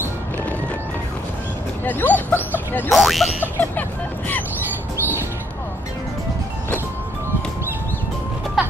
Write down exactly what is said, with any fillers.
Ja, du! Ja, du!